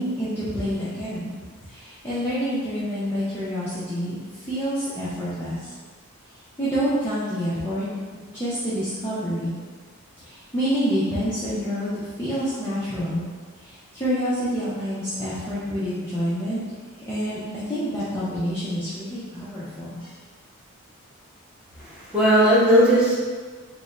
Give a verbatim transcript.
into play again. And learning to remain by curiosity feels effortless. You don't count the effort, just the discovery. Meaning deepens when growth feels natural. Curiosity aligns effort with enjoyment, and I think that combination is really powerful. Well, I've noticed